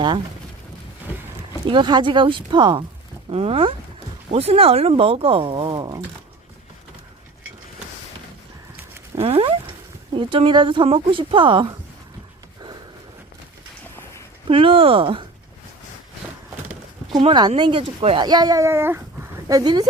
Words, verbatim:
야, 이거 가져가고 싶어. 응? 오순아 얼른 먹어. 응? 이거 좀이라도 더 먹고 싶어. 블루, 고모는 안 남겨줄 거야. 야야야야, 야, 니네